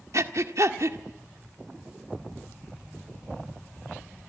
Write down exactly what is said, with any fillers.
(no speech)